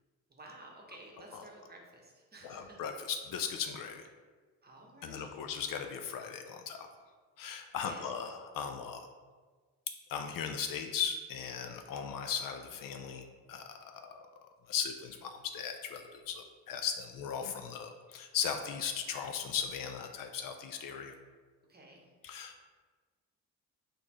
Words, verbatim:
Wow, okay, let's start with breakfast. Uh, breakfast, biscuits and gravy, and then, of Alright. course, there's gotta be a fried egg on top. I'm, uh I'm, uh I'm here in the States, and on my side of the family, uh, my siblings, moms, dads, relatives, uh, past them, we're all from the Southeast, Charleston, Savannah type Southeast area. Okay.